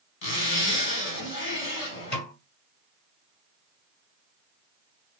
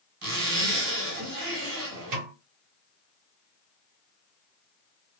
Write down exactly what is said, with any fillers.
(no speech)